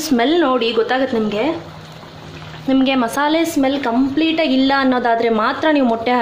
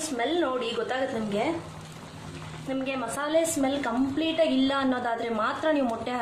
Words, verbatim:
Smell ನೋಡಿ ಗೊತ್ತಾಗುತ್ತೆ ನಿಮಗೆ. ನಿಮಗೆ ಮಸಾಲೆ ಸ್ಮೆಲ್ ಕಂಪ್ಲೀಟಾಗಿ ಇಲ್ಲ ಅನ್ನೋದಾದರೆ ಮಾತ್ರ ನೀವು ಮೊಟ್ಟೆ